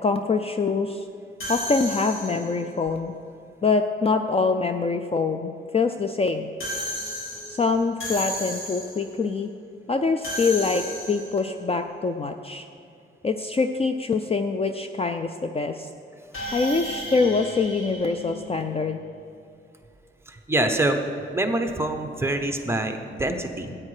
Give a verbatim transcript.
Comfort shoes often have memory foam, but not all memory foam feels the same. Some flatten too quickly, others feel like they push back too much. It's tricky choosing which kind is the best. I wish there was a universal standard. Yeah, so memory foam varies by density.